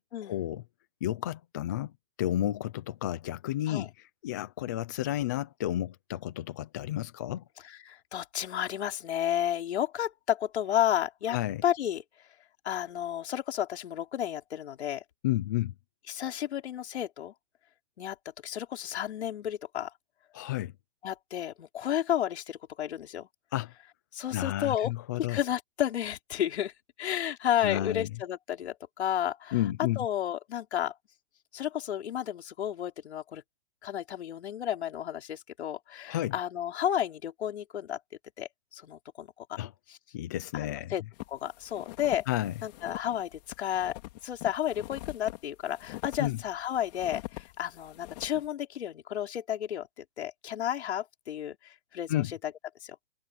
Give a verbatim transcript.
うん。こう、良かったなって思うこととか、逆に、はい。いや、これは辛いなって思ったこととかってありますか？どっちもありますね。良かったことは、やっはい。ぱり、あの、それこそ私もろくねんやってるので、うんうん。久しぶりの生徒に会った時、それこそさんねんぶりとかはい。に会って、もう声変わりしてる子とかいるんですよ。あ、そうするなと、おっるほど。きくなったねっていう、はい、嬉しはい。さだったりだとか、あうんうん。と、なんか、それこそ今でもすごい覚えてるのは、これ、かなり多分よねんぐらい前のお話ですけど、はい。あの、ハワイに旅行に行くんだって言ってて、その男の子が。あ、いいですあの、ね。生徒の子が。そう。で、はい。なんかハワイで使えそしたら「ハワイ旅行行くんだ」って言うから、「あ、じゃうん。あさ、ハワイで、あの、なんか注文できるようにこれ教えてあげるよ」って言って、「Can I have」っていうフレーズを教えうん。てあげたんですよ。